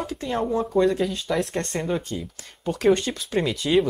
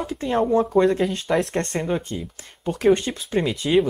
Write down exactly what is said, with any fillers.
que tem alguma coisa que a gente está esquecendo aqui, porque os tipos primitivos